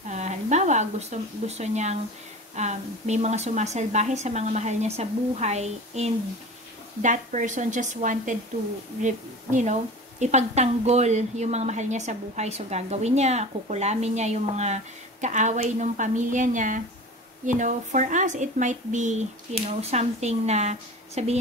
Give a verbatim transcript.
Uh, halimbawa, gusto, gusto niyang um, may mga sumasalbahe sa mga mahal niya sa buhay, and that person just wanted to, you know, ipagtanggol yung mga mahal niya sa buhay. So, gagawin niya, kukulamin niya yung mga kaaway ng pamilya niya. You know, for us, it might be, you know, something na sabihin